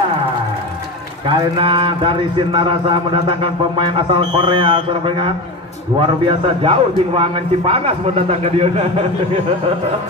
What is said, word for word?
Karena dari Sinarasa mendatangkan pemain asal Korea, saudara pendengar. Luar biasa jauh timbangan Cipanas mendatangkan dia.